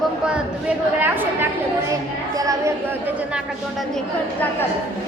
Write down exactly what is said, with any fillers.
पंपात वेगवेगळे औषध टाकल्यामुळे त्याला वेग त्याच्या नाका तोंडात जे खत जातात